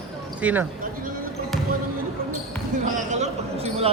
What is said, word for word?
Sino? Nakakalor pag simula